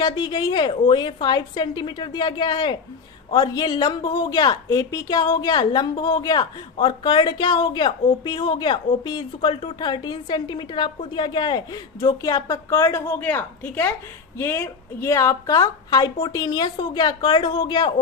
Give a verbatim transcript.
दी गई है, ओ ए five centimetre दिया गया है और ये लंब हो गया, एपी क्या हो गया, लंब हो गया और कर्ण क्या हो गया, ओपी हो गया। OP is equal to thirteen centimetre आपको दिया गया है जो कि आपका कर्ण हो गया। ठीक है, ये ये आपका हाइपोटेनियस हो गया, कर्ण हो गया।